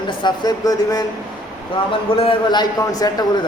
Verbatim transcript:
Subscribe করে দিবেন। তো আমার বলে রাখবো লাইক কমেন্ট শেয়ারটা করে